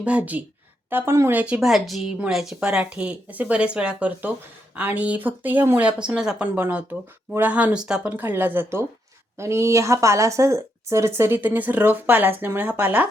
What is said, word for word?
भाजी, तर आपण मुळ्याची भाजी, मुळ्याचे पराठे असे बरेच वेळा करतो आणि फक्त ह्या मुळ्यापासूनच आपण बनवतो. मुळा हा नुसता पण खाल्ला जातो आणि हा पाला असा चरचरीत आणि असं रफ पाला असल्यामुळे हा पाला